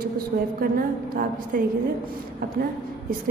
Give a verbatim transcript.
को स्वाइप करना, तो आप इस तरीके से अपना